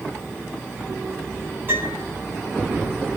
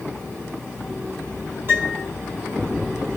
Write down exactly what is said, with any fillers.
(no speech)